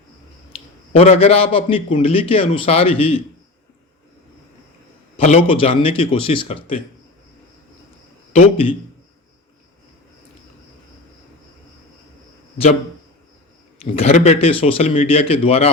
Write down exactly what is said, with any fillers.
और अगर आप अपनी कुंडली के अनुसार ही फलों को जानने की कोशिश करते हैं तो भी जब घर बैठे सोशल मीडिया के द्वारा